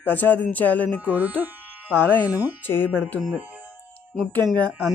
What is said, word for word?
ప్రసాదించాలని కోరుతూ పారాయణము చేయబడుతుంది. ముఖ్యంగా